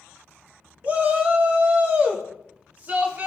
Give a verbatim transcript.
Woo! So